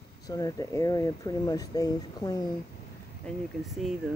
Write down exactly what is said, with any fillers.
so that the area pretty much stays clean. And you can see the